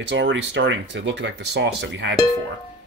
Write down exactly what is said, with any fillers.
It's already starting to look like the sauce that we had before.